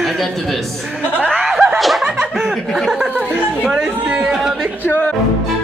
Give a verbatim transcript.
I got to this. What is the uh, picture?